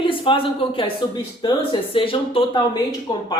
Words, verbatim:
Eles fazem com que as substâncias sejam totalmente compactas.